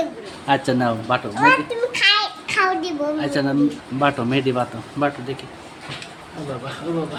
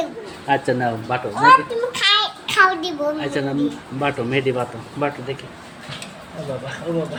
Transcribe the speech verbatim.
আচ্ছা না বাটো, তুমি খাও দিব। আচ্ছা না বাটো, মেহেদি বাটো, বাটো দেখি। ও বাবা, ও বাবা,